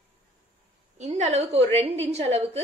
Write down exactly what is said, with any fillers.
இந்த அளவுக்கு ஒரு ரெண்டு இன்ச் அளவுக்கு